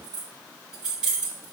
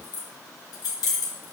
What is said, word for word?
(no speech)